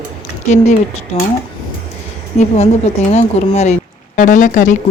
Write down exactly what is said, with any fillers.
கிண்டி விட்டுட்டோம். இப்போ வந்து பார்த்திங்கன்னா குருமா ரெடி. கடலைக்கறி